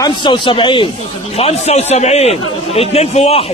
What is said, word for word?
خمسة وسبعين خمسة وسبعين اتنين في واحد.